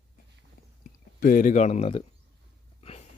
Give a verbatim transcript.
പേര് കാണുന്നത്.